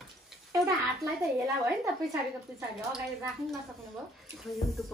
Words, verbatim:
एउटा हातलाई त हेला भयो नि त पछाडिको पछाडि अगाडि राख्नु नसक्नु भयो।